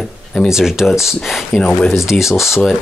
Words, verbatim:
That means there's dust, you know, with his diesel soot.